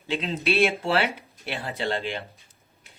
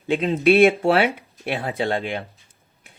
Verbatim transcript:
लेकिन डी एक पॉइंट यहाँ चला गया।